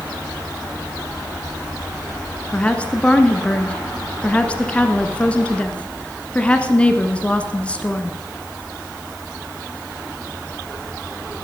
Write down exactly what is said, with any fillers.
Perhaps the barn had burned. Perhaps the cattle had frozen to death. Perhaps a neighbor was lost in the storm.